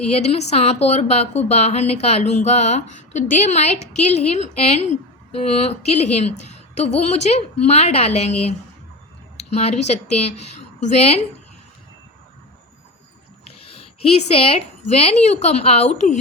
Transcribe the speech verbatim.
यदि मैं सांप और बाघ को बाहर निकालूंगा तो they might kill him and kill him, तो वो मुझे मार डालेंगे, मार भी सकते हैं। When he said when you come out